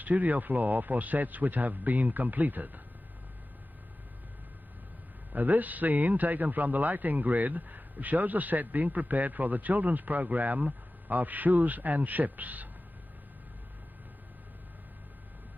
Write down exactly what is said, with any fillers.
exterior floor for sets which have been completed. Uh, this scene, taken from the lighting grid, shows a set being prepared for the children's program of Shoes and Ships.